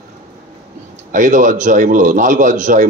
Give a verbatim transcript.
ఐదవ అధ్యాయంలో నాలుగో అధ్యాయం